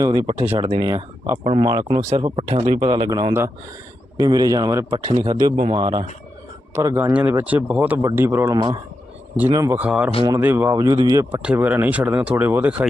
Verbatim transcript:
ਉਹਦੀ ਪੱਠੇ ਛੱਡ ਦੇਣੇ ਆ। ਆਪਾਂ ਨੂੰ ਮਾਲਕ ਨੂੰ ਸਿਰਫ ਪੱਠਿਆਂ ਤੋਂ ਹੀ ਪਤਾ ਲੱਗਣਾ ਹੁੰਦਾ ਵੀ ਮੇਰੇ ਜਾਨਵਰ ਪੱਠੇ ਨਹੀਂ ਖਾਧੇ, ਉਹ ਬਿਮਾਰ ਆ। ਪਰ ਗਾਈਆਂ ਦੇ ਵਿੱਚ ਬਹੁਤ ਵੱਡੀ ਪ੍ਰੋਬਲਮ ਆ, ਜਿਨ੍ਹਾਂ ਨੂੰ ਬੁਖਾਰ ਹੋਣ ਦੇ ਬਾਵਜੂਦ ਵੀ ਇਹ ਪੱਠੇ ਵਗੈਰਾ ਨਹੀਂ ਛੱਡਦੀਆਂ, ਥੋੜ੍ਹੇ ਬਹੁਤੇ ਖਾਈ